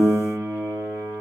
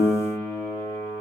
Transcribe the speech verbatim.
(no speech)